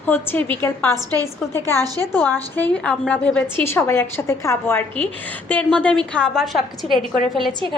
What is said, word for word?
হচ্ছে বিকেল পাঁচটায় স্কুল থেকে আসে, তো আসলেই আমরা ভেবেছি সবাই একসাথে খাবো আর কি। তো এর মধ্যে আমি খাবার সব কিছু রেডি করে ফেলেছি।